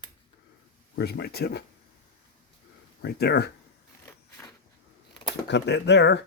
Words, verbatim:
Where's my tip? Right there. So cut that there.